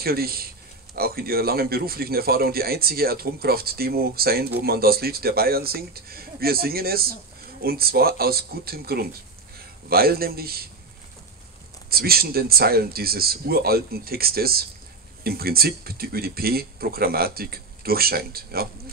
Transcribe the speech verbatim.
sicherlich auch in ihrer langen beruflichen Erfahrung die einzige Atomkraft-Demo sein, wo man das Lied der Bayern singt. Wir singen es, und zwar aus gutem Grund, weil nämlich zwischen den Zeilen dieses uralten Textes im Prinzip die ÖDP-Programmatik durchscheint. Ja.